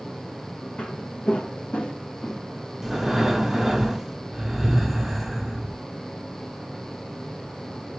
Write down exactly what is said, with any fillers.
(no speech)